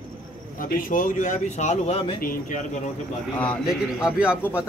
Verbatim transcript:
अभी शौक जो है अभी साल हुआ हमें तीन चार घरों के बाद। हाँ, लेकिन अभी आपको पता